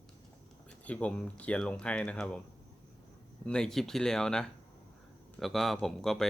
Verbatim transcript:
ที่ผมเขียนลงให้นะครับผมในคลิปที่แล้วนะแล้วก็ผมก็ไป